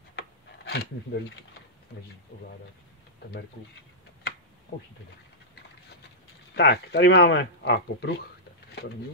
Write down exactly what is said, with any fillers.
Snaží ovládat kamerku. Tak, tady máme a popruh. Tak to není.